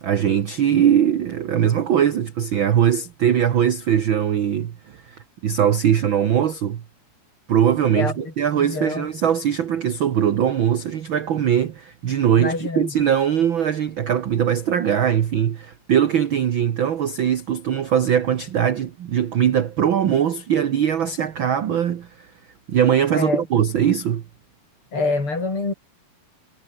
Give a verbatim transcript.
A gente é a mesma coisa, tipo assim, arroz, teve arroz, feijão e, e salsicha no almoço, É provavelmente vai arroz ter e arroz, feijão e feijão. salsicha, porque sobrou do almoço, a gente vai comer de noite, Mais porque janta. senão a gente, aquela comida vai estragar, enfim. Pelo que eu entendi, então, vocês costumam fazer a quantidade de comida pro almoço e ali ela se acaba e amanhã faz outro É, almoço, é isso? é mais ou menos.